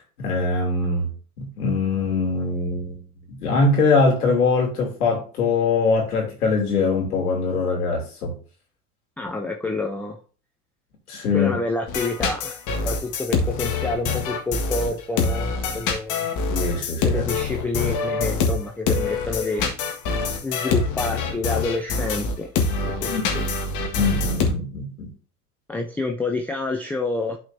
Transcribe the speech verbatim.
Ehm, mm, Anche le altre volte ho fatto atletica leggera un po' quando ero ragazzo. Ah, vabbè, quello, Sì, quella è una bella attività, soprattutto per potenziare un po' tutto il corpo, no? Quelle, sì, sì, sì. quelle discipline che insomma ti permettono di, di svilupparti da adolescenti. Mm. Anch'io un po' di calcio